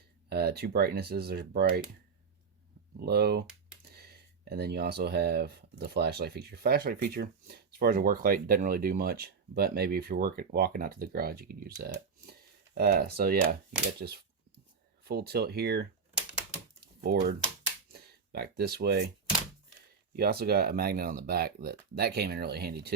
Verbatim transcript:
uh, two brightnesses. There's bright, low, and then you also have the flashlight feature. Flashlight feature, as far as a work light, doesn't really do much, but maybe if you're working, walking out to the garage, you could use that. Uh, so yeah, you got just full tilt here, forward, back this way. You also got a magnet on the back that that came in really handy too.